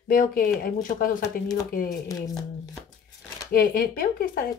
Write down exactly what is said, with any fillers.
Veo que en muchos casos ha tenido que... Eh, eh, eh, veo que está,